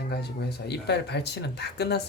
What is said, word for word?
마찬가지고 해서 이빨 발치는 다 끝났습니다.